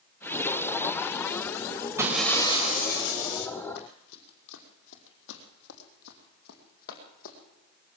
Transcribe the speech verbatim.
(no speech)